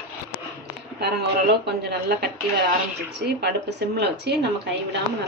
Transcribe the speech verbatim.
பாருங்க ஓரளவு கொஞ்சம் நல்லா கட்டி வர ஆரம்பிச்சிச்சு. இப்போ அடுப்பு சிம்மில் வச்சு நம்ம கை விடாமல்